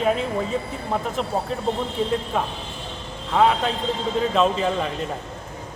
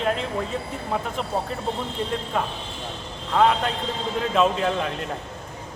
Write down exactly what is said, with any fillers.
आणि वैयक्तिक मताचं पॉकेट बघून केलेत का, हा आता इकडे कुठेतरी डाऊट यायला लागलेला आहे.